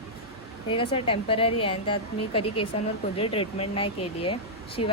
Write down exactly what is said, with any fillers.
हे कसं टेम्पररी आहे, त्यात मी कधी केसांवर कोणती ट्रीटमेंट नाही केली आहे. शिवाय